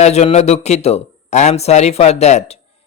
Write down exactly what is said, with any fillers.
জন্য দুঃখিত। I am sorry for that.